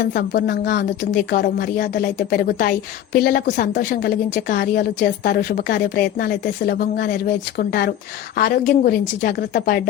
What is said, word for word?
సంపూర్ణంగా అందుతుంది. గౌరవ మర్యాదలు అయితే పెరుగుతాయి. పిల్లలకు సంతోషం కలిగించే కార్యాలు చేస్తారు. శుభకార్య ప్రయత్నాలు అయితే సులభంగా నెరవేర్చుకుంటారు. ఆరోగ్యం గురించి జాగ్రత్త పడడం